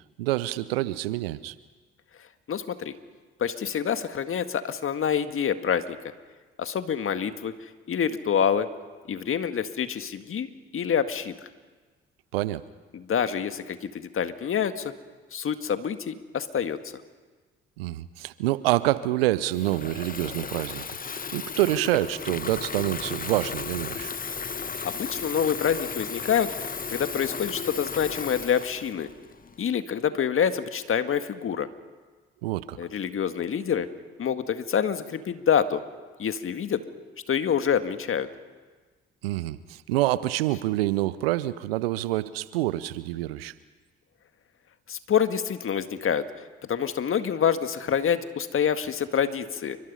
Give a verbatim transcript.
даже если традиции меняются. Но смотри, почти всегда сохраняется основная идея праздника, особые молитвы или ритуалы и время для встречи семьи или общины. Понятно. Даже если какие-то детали меняются, суть событий остается. Мгм. Ну, а как появляются новые религиозные праздники? И кто решает, что дата становится важной для верующих? Обычно новые праздники возникают, когда происходит что-то значимое для общины или когда появляется почитаемая фигура. Вот как. Религиозные лидеры могут официально закрепить дату, если видят, что ее уже отмечают. Мгм. Ну, а почему появление новых праздников надо вызывать споры среди верующих? Споры действительно возникают, потому что многим важно сохранять устоявшиеся традиции,